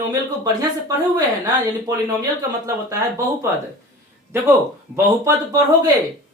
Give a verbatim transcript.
Polynomial को बढ़िया से पढ़े हुए हैं ना, यानी पॉलिनोमियल का मतलब होता है बहुपद। देखो बहुपद पढ़ोगे